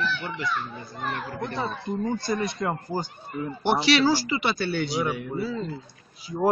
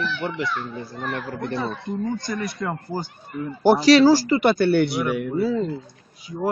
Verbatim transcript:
vorbesc engleză, nu mai vorbi de mult. Tu nu înțelegi că am fost în... Ok, nu știu toate legile. Nu...